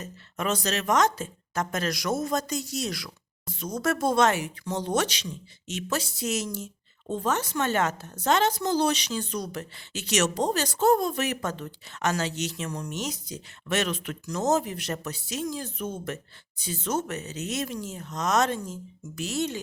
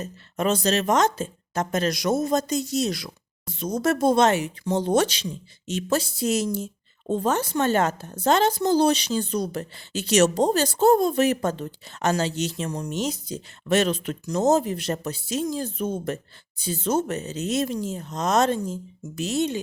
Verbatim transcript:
розривати та пережовувати їжу. Зуби бувають молочні і постійні. У вас, малята, зараз молочні зуби, які обов'язково випадуть, а на їхньому місці виростуть нові вже постійні зуби. Ці зуби рівні, гарні, білі.